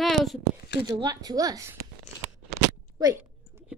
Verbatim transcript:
Miles means a lot to us. Wait,